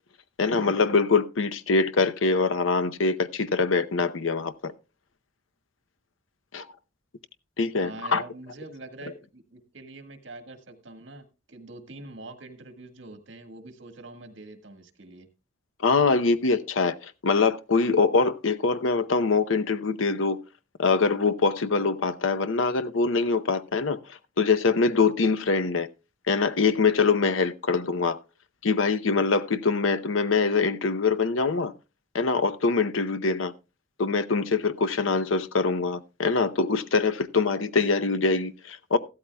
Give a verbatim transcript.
है ना, मतलब बिल्कुल पीठ स्ट्रेट करके और आराम से एक अच्छी तरह बैठना भी है वहां पर। ठीक है। हाँ, मुझे अब लग रहा है कि इसके लिए मैं क्या कर सकता हूँ ना, कि दो तीन मॉक इंटरव्यूज जो होते हैं वो भी सोच रहा हूँ मैं दे देता हूँ इसके लिए। हाँ ये भी अच्छा है। मतलब कोई औ- और एक और मैं बताऊं, मॉक इंटरव्यू दे दो अगर वो पॉसिबल हो पाता है, वरना अगर वो नहीं हो पाता है ना, तो जैसे अपने दो तीन फ्रेंड हैं, है ना, एक में चलो मैं हेल्प कर दूंगा कि भाई कि मतलब कि तुम मैं तुम्हें मैं एज ए इंटरव्यूअर बन जाऊंगा, है ना, और तुम इंटरव्यू देना, तो मैं तुमसे फिर क्वेश्चन आंसर्स करूंगा, है ना, तो उस तरह फिर तुम्हारी तैयारी हो जाएगी। और